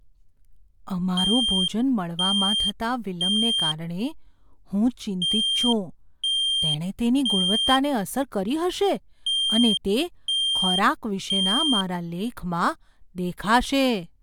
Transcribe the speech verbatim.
અમારું ભોજન મળવામાં થતા વિલંબને કારણે હું ચિંતિત છું. તેણે તેની ગુણવત્તાને અસર કરી હશે અને તે ખોરાક વિશેના મારા લેખમાં દેખાશે.